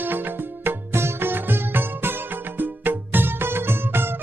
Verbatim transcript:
(no speech)